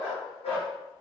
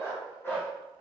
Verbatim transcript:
(no speech)